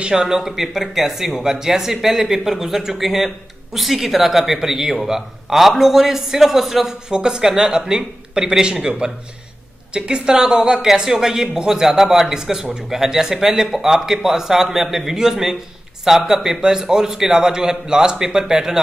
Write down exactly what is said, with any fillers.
निशानों का पेपर कैसे होगा, जैसे पहले पेपर गुजर चुके हैं उसी की तरह का पेपर ये होगा। आप लोगों ने सिर्फ और सिर्फ फोकस करना है अपनी प्रिपरेशन के ऊपर। किस तरह का होगा, कैसे होगा, ये बहुत ज्यादा बार डिस्कस हो चुका है। जैसे पहले आपके साथ मैं अपने वीडियोस में साहब का पेपर्स और उसके अलावा जो है लास्ट पेपर पैटर्न